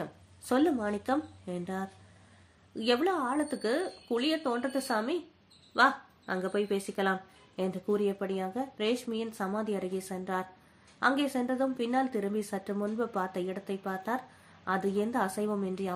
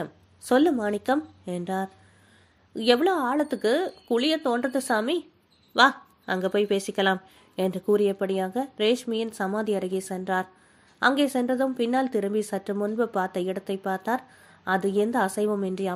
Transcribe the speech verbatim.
சொல்லு மாணிக்கம் என்றார். எவ்வளோ ஆழத்துக்கு குழிய தோன்றது சாமி? வா அங்க போய் பேசிக்கலாம் என்று கூறியபடியாக ரேஷ்மியின் சமாதி அருகே சென்றார். அங்கே சென்றதும் பின்னால் திரும்பி சற்று முன்பு பார்த்த இடத்தை பார்த்தார். அது எந்த அசைவும் இன்றி